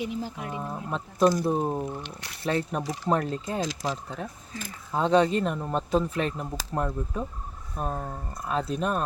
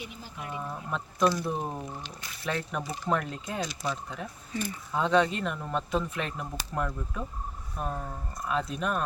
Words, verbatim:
ಮತ್ತೊಂದು ಫ್ಲೈಟ್ನ ಬುಕ್ ಮಾಡಲಿಕ್ಕೆ ಹೆಲ್ಪ್ ಮಾಡ್ತಾರೆ. ಹಾಗಾಗಿ ನಾನು ಮತ್ತೊಂದು ಫ್ಲೈಟ್ನ ಬುಕ್ ಮಾಡಿಬಿಟ್ಟು ಆ ದಿನ